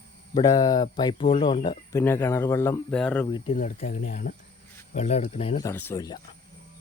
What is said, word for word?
ഇവിടെ പൈപ്പ് വെള്ളമുണ്ട്. പിന്നെ കിണർ വെള്ളം വേറൊരു വീട്ടിൽ നിന്ന് എടുത്തേക്കണെയാണ്. വെള്ളം എടുക്കുന്നതിന് തടസ്സമില്ല.